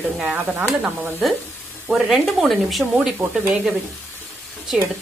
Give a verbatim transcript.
அதனால நம்ம வந்து ஒரு ரெண்டு மூணு நிமிஷம் மூடி போட்டு வேக வச்சு எடுத்து